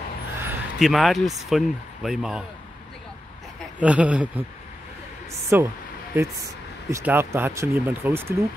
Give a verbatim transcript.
Die Mädels von Weimar. So, jetzt, ich glaube, da hat schon jemand rausgelugt.